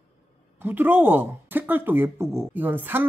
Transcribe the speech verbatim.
부드러워. 색깔도 예쁘고. 이건 삼